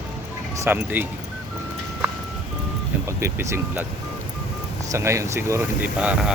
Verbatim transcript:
someday yung pagpipishing vlog. Sa ngayon siguro hindi pa